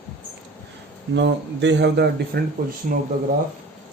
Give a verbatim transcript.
Now they have the different position of the graph.